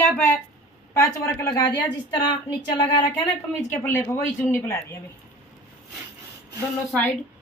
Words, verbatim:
यहाँ पे patch work लगा दिया, जिस तरह नीचे लगा रखा है ना कमीज के पल्ले पर, वही चुन्नी पला दिया अभी दोनों साइड।